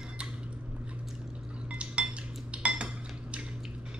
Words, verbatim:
(no speech)